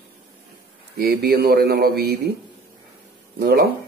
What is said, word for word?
A B എന്ന് പറയുന്ന നമ്മുടെ വീതി, നീളം